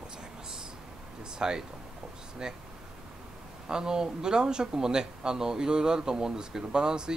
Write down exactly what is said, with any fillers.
ございます。でサイドもこうですね。あのブラウン色もね、あのいろいろあると思うんですけど、バランス